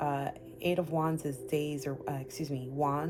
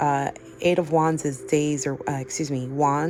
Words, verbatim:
uh, Eight of Wands is days, or uh, excuse me, Wands.